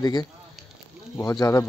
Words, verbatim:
देखिए बहुत ज़्यादा